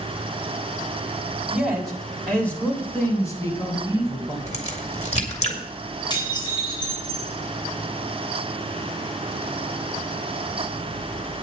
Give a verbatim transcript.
Yet, as good things become evil,